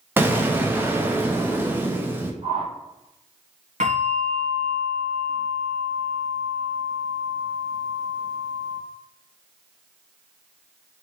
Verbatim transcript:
(no speech)